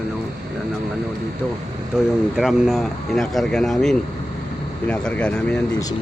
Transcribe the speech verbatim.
Ano, wala nang ano dito. Ito yung drum na inakarga namin. Pinakarga namin ang diesel.